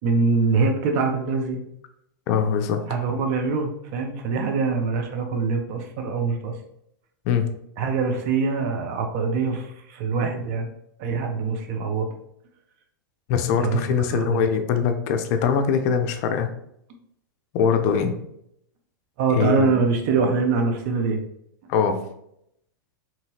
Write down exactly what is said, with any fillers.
من ان هي بتتعب الناس دي. اه بالظبط. حاجه هما بيعملوها، فاهم؟ فدي حاجه ملهاش علاقه باللي بتاثر او مش بتاثر. مم. حاجه نفسيه عقائديه في الواحد، يعني اي حد مسلم او وطني. بس برضه في ناس اللي هو إيه يقول لك أصل طالما كده كده مش فارقة، وبرضه إيه اه تعالى إيه نشتري واحنا على نفسنا ليه؟ اه